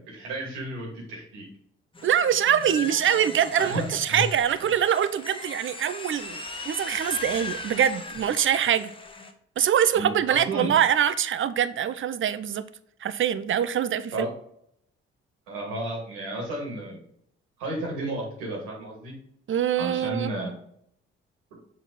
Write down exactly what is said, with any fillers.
بتحرقي الفيلم وانت بتحكيه. لا مش قوي مش قوي بجد، انا ما قلتش حاجه، انا كل اللي انا قلته بجد يعني اول مثلا خمس دقايق بجد، ما قلتش اي حاجه، بس هو اسمه حب البنات اصلا والله انا ما عملتش حاجه بجد، اول خمس دقايق بالظبط حرفيا، ده اول خمس دقايق في الفيلم. اه اه يعني مثلا حاولي تاخدي نقط كده، فاهم قصدي؟ عشان امم